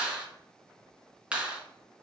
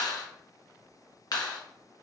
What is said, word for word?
(no speech)